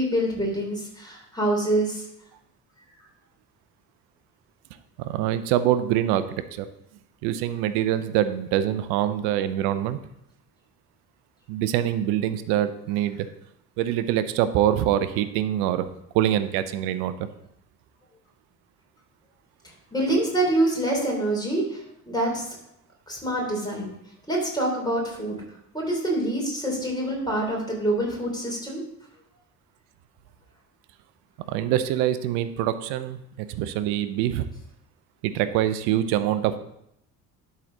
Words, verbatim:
built buildings, houses. Uh, it's about green architecture, using materials that doesn't harm the environment, designing buildings that need very little extra power for heating or cooling and catching rainwater. Buildings that use less energy, that's smart design. Let's talk about food. What is the least sustainable part of the global food system? Uh, industrialized meat production, especially beef, it requires huge amount of